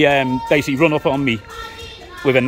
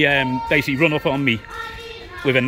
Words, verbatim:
He um, basically run up on me with a